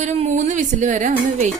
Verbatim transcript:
ഒരു മൂന്ന് വിസിൽ വരെ ഒന്ന് വെയിറ്റ്